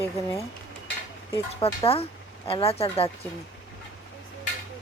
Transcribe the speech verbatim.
এখানে তেজপাতা, এলাচ আর দারচিনি।